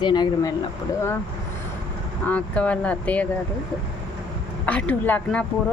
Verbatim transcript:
విజయనగరం వెళ్ళినప్పుడు ఆ అక్క వాళ్ళ అత్తయ్య గారు అటు లక్నాపూర్